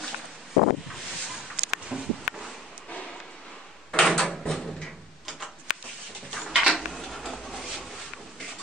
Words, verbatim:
(no speech)